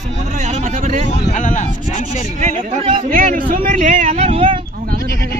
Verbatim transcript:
ಯಾರು ಮಾತಾಡ್ರಿ ಅಲ್ಲಲ್ಲ ಸುಮ್ಮನೆ ಎಲ್ಲರೂ